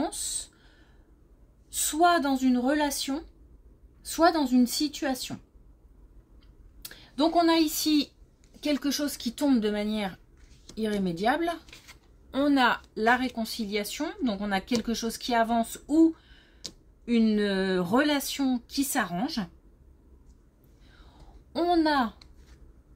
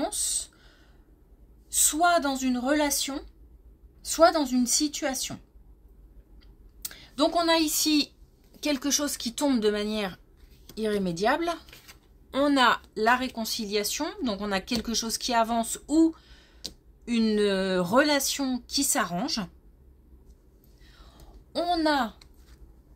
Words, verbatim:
soit dans une relation, soit dans une situation. Donc on a ici quelque chose qui tombe de manière irrémédiable. On a la réconciliation, donc on a quelque chose qui avance ou une relation qui s'arrange. On a